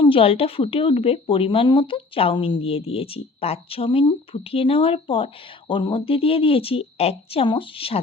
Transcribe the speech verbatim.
জলটা ফুটে উঠবে পরিমাণ মতো চাউমিন দিয়ে দিয়েছি। পাঁচ ছ মিনিট ফুটিয়ে নেওয়ার পর ওর মধ্যে দিয়ে দিয়েছি এক চামচ সাদা